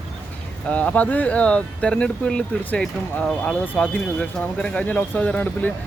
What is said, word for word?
അപ്പോൾ അത് തെരഞ്ഞെടുപ്പുകളിൽ തീർച്ചയായിട്ടും ആളുകൾ സ്വാധീനിക്കുന്നു. നമുക്കറിയാം കഴിഞ്ഞ ലോക്സഭാ തെരഞ്ഞെടുപ്പിൽ